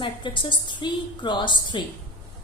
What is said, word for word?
matrix is three cross three.